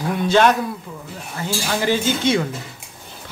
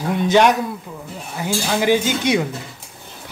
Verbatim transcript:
गुंजाक अंग्रेजी की होले?